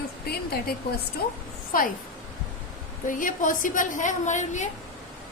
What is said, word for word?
Fifteen that equals to five. तो ये possible है हमारे लिए।